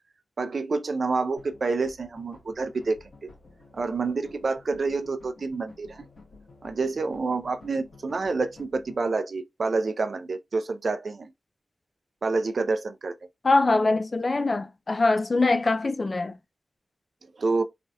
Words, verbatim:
बाकी कुछ नवाबों के पहले से हम उधर भी देखेंगे। और मंदिर की बात कर रही हो तो दो तीन मंदिर हैं। और जैसे वो आपने सुना है लक्ष्मीपति बालाजी, बालाजी का मंदिर जो सब जाते हैं बालाजी का दर्शन करने। हाँ हाँ, मैंने सुना है ना। हाँ सुना है, काफी सुना है। तो